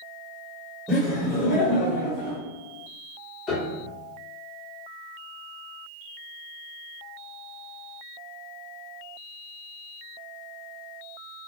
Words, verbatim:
(no speech)